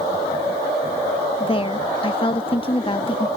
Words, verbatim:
There, I fell to thinking about the